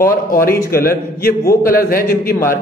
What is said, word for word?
और orange colour, ये वो कलर्स हैं जिनकी मार्केट